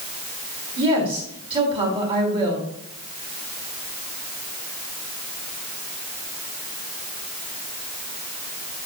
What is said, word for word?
Yes, tell Papa I will.